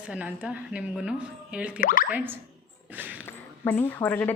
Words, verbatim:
ಅಂತ ನಿಮಗೂ ಹೇಳ್ತೀನಿ ಫ್ರೆಂಡ್ಸ್. ಬನ್ನಿ ಹೊರಗಡೆ